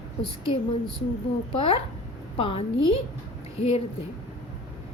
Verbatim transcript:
उसके मंसूबों पर पानी फेर दें।